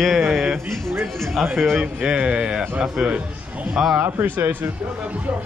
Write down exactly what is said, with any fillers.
Yeah, yeah, yeah. I feel you. Yeah, yeah, yeah. I feel you. All right, I appreciate you.